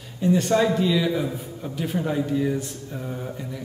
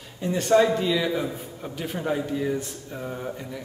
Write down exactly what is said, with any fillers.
And this idea of, of different ideas uh, and